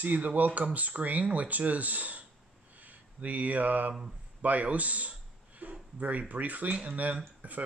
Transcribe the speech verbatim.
see the welcome screen, which is the um, BIOS, very briefly, and then if I